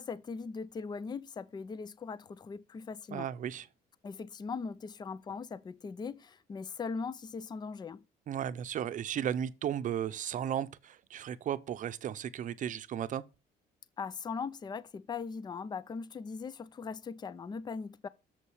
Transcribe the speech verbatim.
ça t'évite de t'éloigner, puis ça peut aider les secours à te retrouver plus facilement. Ah oui. Effectivement, monter sur un point haut, ça peut t'aider, mais seulement si c'est sans danger, hein. Ouais, bien sûr. Et si la nuit tombe, heu, sans lampe, tu ferais quoi pour rester en sécurité jusqu'au matin? Ah, sans lampe, c'est vrai que c'est pas évident, hein. Bah, comme je te disais, surtout reste calme, hein, ne panique pas.